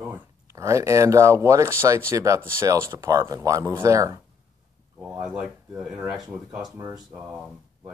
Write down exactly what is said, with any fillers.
Going. All right, and uh, what excites you about the sales department? Why move um, there? Well, I like the interaction with the customers. Um,